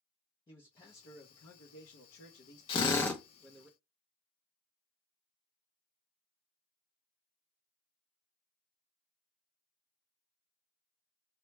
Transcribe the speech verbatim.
He was pastor of the Congregational Church of East when the